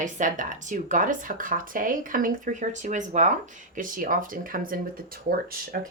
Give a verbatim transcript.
I said that too. Goddess Hecate coming through here too as well, because she often comes in with the torch. Okay.